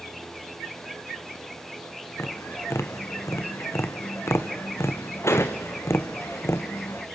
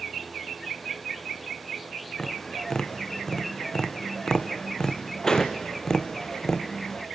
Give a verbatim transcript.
(no speech)